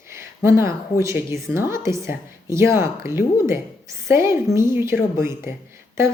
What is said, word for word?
Вона хоче дізнатися, як люди все вміють робити та